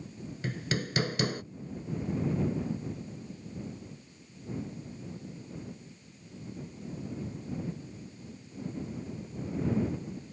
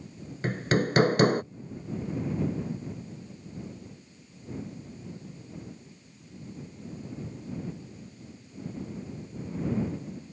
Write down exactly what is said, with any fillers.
(no speech)